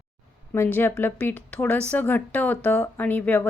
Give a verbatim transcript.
म्हणजे आपलं पीठ थोडंसं घट्ट होतं आणि व्यवस्थित